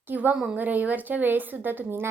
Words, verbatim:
किंवा मग रविवारच्या वेळेससुद्धा तुम्ही